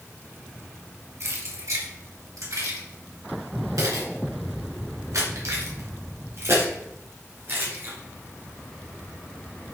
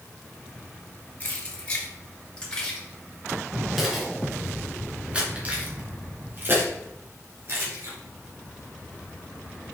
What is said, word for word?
(no speech)